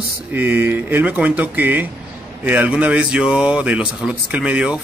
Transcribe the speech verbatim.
Eh, él me comentó que eh, alguna vez yo, de los ajolotes que él me dio,